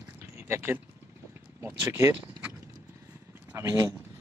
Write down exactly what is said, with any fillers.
এই দেখেন মৎস্য ঘের। আমি